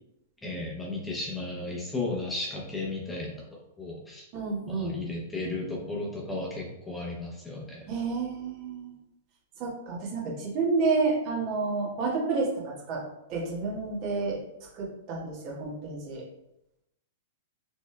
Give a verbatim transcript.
えーまあ、見てしまいそうな仕掛けみたいなのを、うんまあ、入うん。れてるところとかは結構ありますよへね。え。そっか、私なんか自分で、あの、ワードプレスとか使って自分で作ったんですよ、ホームページ。